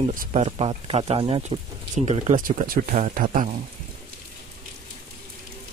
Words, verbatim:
Untuk spare part kacanya single glass juga sudah datang.